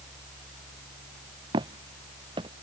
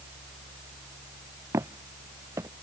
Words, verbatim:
(no speech)